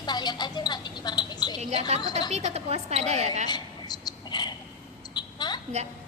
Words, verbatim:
Kita lihat aja nanti gimana besok. Oke, nggak takut tapi tetap waspada ya, Kak? Hah? Nggak,